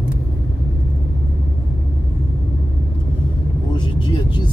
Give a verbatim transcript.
Hoje, dia